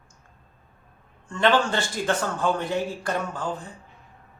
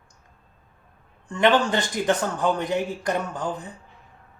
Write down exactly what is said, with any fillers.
नवम दृष्टि दसम भाव में जाएगी, कर्म भाव है।